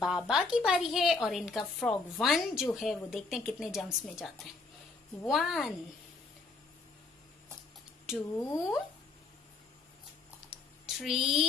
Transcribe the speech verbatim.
बाबा की बारी है और इनका फ्रॉग वन जो है वो देखते हैं कितने जंप्स में जाते हैं। One, to, three,